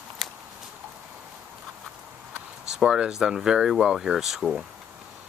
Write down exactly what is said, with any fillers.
Sparta has done very well here at school.